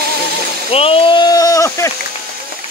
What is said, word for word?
Oh!